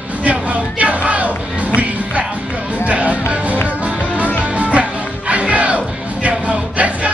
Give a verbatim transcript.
Yo ho, yo ho, we found gold. Grab 'em and go. Yo ho, let's go.